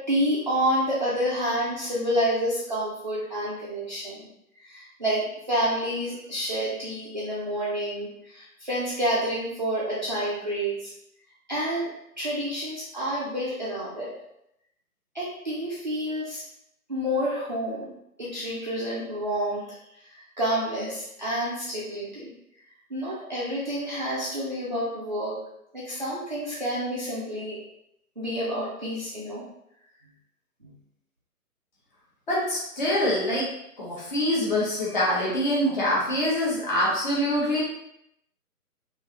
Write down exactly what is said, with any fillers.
Tea, on the other hand, symbolizes comfort and connection. Like families share tea in the morning, friends gathering for a chai breaks, and traditions are built around it. And tea feels more home. It represents warmth, calmness, and stability. Not everything has to be about work. Like some things can be simply be about peace, you know. But still, like coffee's versatility in cafes is absolutely